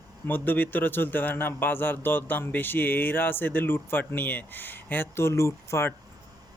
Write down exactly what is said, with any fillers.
মধ্যবিত্তরা চলতে পারে না, বাজার দরদাম বেশি, এরা আছে এদের লুটপাট নিয়ে, এত লুটপাট